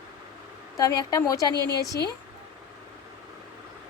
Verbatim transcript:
তো আমি একটা মোচা নিয়ে নিয়েছি।